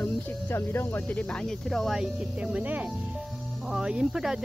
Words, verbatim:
음식점 이런 것들이 많이 들어와 있기 때문에 어, 인프라도